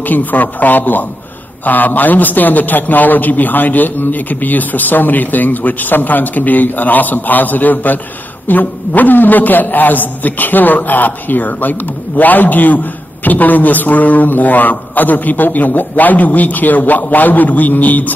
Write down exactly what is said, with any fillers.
looking for a problem. Um, I understand the technology behind it, and it could be used for so many things, which sometimes can be an awesome positive. But you know, what do you look at as the killer app here? Like, why do people in this room or other people, you know, why do we care? Why, why would we need